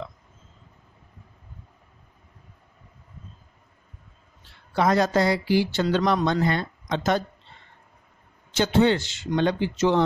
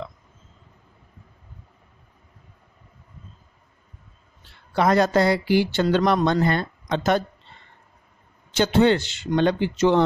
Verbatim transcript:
कहा जाता है कि चंद्रमा मन है, अर्थात चतुर्ष मतलब कि